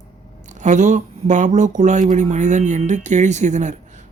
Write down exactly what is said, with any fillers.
அதோ பாப்லோ குழாய் வழி மனிதன் என்று கேலி செய்தனர்.